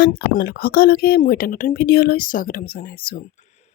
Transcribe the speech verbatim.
আপোনালোক সকলোকে মই এটা নতুন ভিডিঅ'লৈ স্বাগতম জনাইছোঁ।